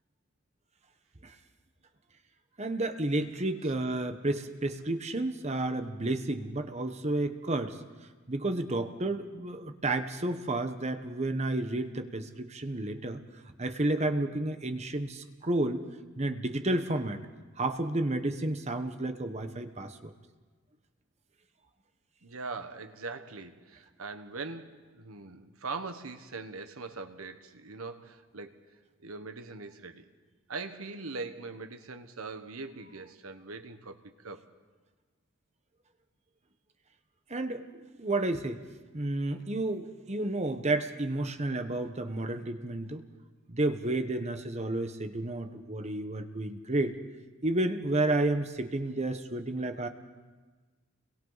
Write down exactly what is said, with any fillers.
And the electric uh, pres- prescriptions are a blessing but also a curse because the doctor uh, types so fast that when I read the prescription letter, I feel like I'm looking at ancient scroll in a digital format. Half of the medicine sounds like a Wi Fi password. Yeah, exactly. And when mm, pharmacies send S M S updates, you know, like your medicine is ready. I feel like my medicines are V I P guests and waiting for pickup. And what I say, mm, you you know that's emotional about the modern treatment though. The way the nurses always say, "Do not worry, you are doing great," even where I am sitting there sweating like I.